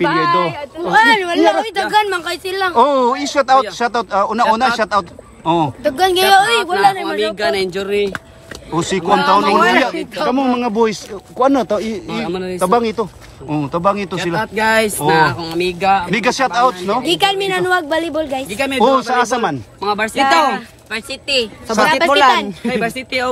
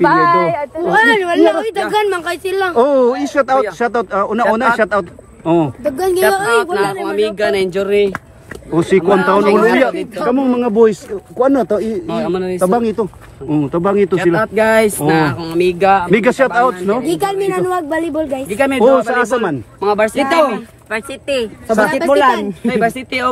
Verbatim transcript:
apelyido. Wala, oy, dagan man kay sila. Oh, i-shout out, shout out. Una-una, shout out. Oh. Dagan kayo, oy, wala na amiga na injury. O si kuan taon ulo. Kamu mga boys, kuan na to, tabang ito. Oh, tabang ito sila. Shout out guys na akong amiga. Amiga shout out, no? Gikan mi nanuwag volleyball guys. Gikan mi do volleyball. Mga varsity. Varsity. Sa basketballan. Hey, varsity.